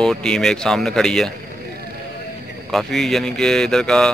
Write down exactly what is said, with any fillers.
वो टीम एक सामने खड़ी है, काफ़ी यानी कि इधर का